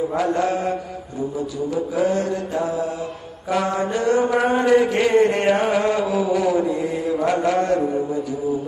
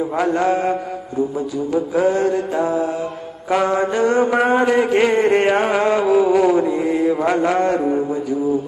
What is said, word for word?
વાલા રૂમ ઝુમ કરતા કાન મારે ઘેરે આવો રે વાલા રૂમ ઝુમ